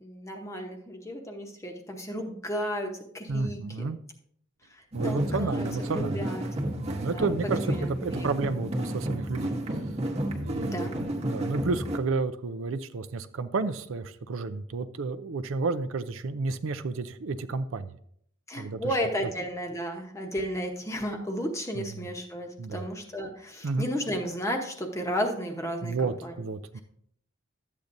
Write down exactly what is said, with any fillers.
Нормальных людей в этом не встретить. Там все ругаются, крики, Мгм. Ну, эмоционально, толкаются, эмоционально. грубят. Ну, это, мне кажется, это Например. это проблема вот именно со самих людей. Да. Да. Ну и плюс, когда вот вы говорите, что у вас несколько компаний, состоявшихся в окружении, то вот, э, очень важно, мне кажется, еще не смешивать этих эти компании, когда ты Ой, это что-то отдельная, да, отдельная тема. Лучше не Мгм. смешивать, Да. потому что не Мгм. нужно им знать, что ты разный в разной Вот, компании. вот.